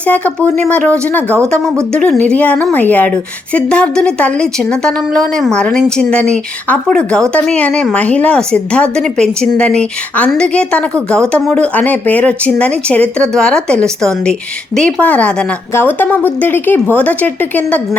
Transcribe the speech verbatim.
వైశాఖ పూర్ణిమ రోజున గౌతమ బుద్ధుడు నిర్యాణం అయ్యాడు. సిద్ధార్థుని తల్లి చిన్నతనంలోనే మరణించిందని, అప్పుడు గౌతమి అనే మహిళ సిద్ధార్థుని పెంచిందని, అందుకే తనకు గౌతముడు అనే పేరొచ్చిందని చరిత్ర ద్వారా తెలుస్తోంది. దీపారాధన. గౌతమ బుద్ధుడికి బోధ చెట్టు కింద